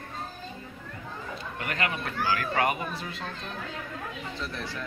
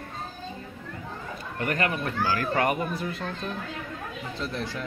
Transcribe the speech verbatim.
Are they having like money problems or something? That's what they say.